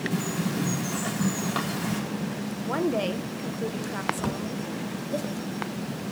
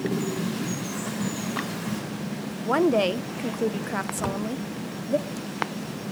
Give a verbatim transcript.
One day, concluded Kraft solemnly, the